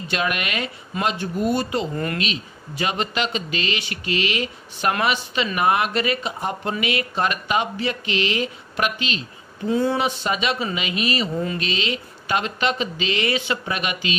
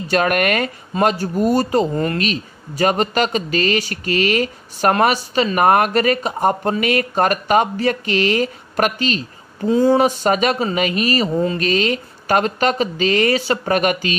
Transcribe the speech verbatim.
जड़ें मजबूत होंगी जब तक देश के समस्त नागरिक अपने कर्तव्य के प्रति पूर्ण सजग नहीं होंगे, तब तक देश प्रगति